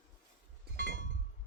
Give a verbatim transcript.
(no speech)